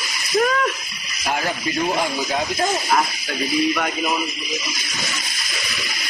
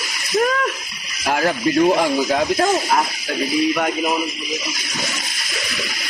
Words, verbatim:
Arab biduang, magabi tau. Ah, sabi di ba ginawa ng